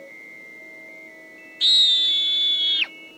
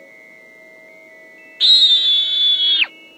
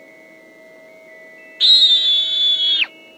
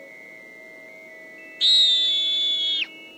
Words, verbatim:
(no speech)